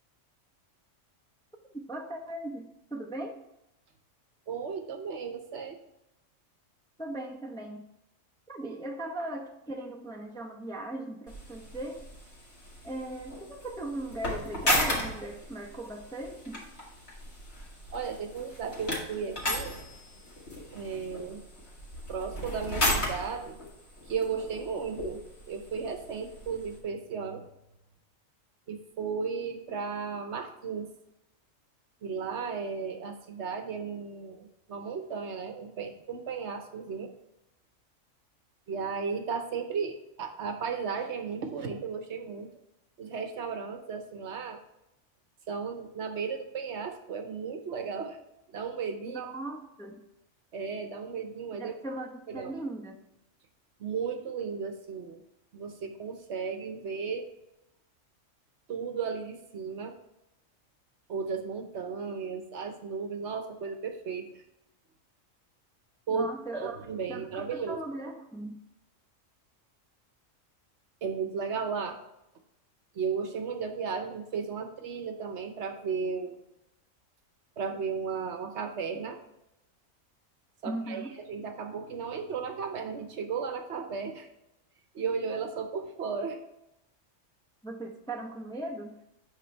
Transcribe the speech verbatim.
Boa tarde, tudo bem? Oi, tô bem, você? Tô bem também. Sabe, eu tava querendo planejar uma viagem para fazer. É, você já foi pra algum lugar legal, algum lugar que te marcou bastante? Olha, teve um lugar que eu fui aqui, é, próximo da minha cidade, que eu gostei muito. Eu fui recente, inclusive, foi esse ano, e fui para Martins. E lá é, a cidade é num- uma montanha, né? Um, pe- um penhascozinho. E aí tá sempre. A, a paisagem é muito bonita, eu gostei muito. Os restaurantes, assim, lá são na beira do penhasco, é muito legal. Dá um medinho, Nossa, é, dá um medinho, mas deve é ser uma vista legal. linda. Muito lindo, assim. Você consegue ver tudo ali de cima, outras montanhas, as nuvens, nossa, coisa perfeita. Pôr do Nossa, eu sol tô também, precisando só pra um maravilhoso. lugar assim. É muito legal lá. E eu gostei muito da viagem. A gente fez uma trilha também para ver, para ver uma, uma caverna. Só que aí a Uhum. gente acabou que não entrou na caverna. A gente chegou lá na caverna e olhou ela só por fora. Vocês ficaram com medo?